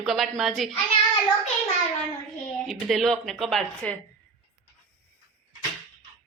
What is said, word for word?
કબાટમાં હજી એ બધે લોક ને કબાટ છે.